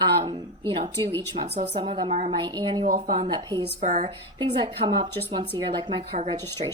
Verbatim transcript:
um, you know, due each month. So some of them are my annual fund that pays for things that come up just once a year, like my car registration.